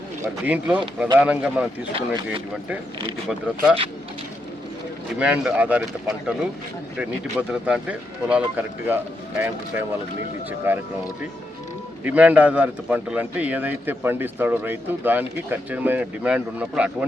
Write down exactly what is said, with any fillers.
మరి దీంట్లో ప్రధానంగా మనం తీసుకునేటటువంటి నీటి భద్రత, డిమాండ్ ఆధారిత పంటలు, అంటే నీటి భద్రత అంటే పొలాలు కరెక్ట్గా టైం టు టైం వాళ్ళకి నీళ్ళు ఇచ్చే కార్యక్రమం ఒకటి. డిమాండ్ ఆధారిత పంటలు అంటే ఏదైతే పండిస్తాడో రైతు దానికి ఖచ్చితమైన డిమాండ్ ఉన్నప్పుడు అటువంటి